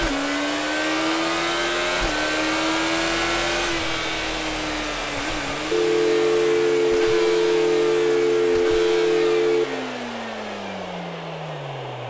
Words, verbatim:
(no speech)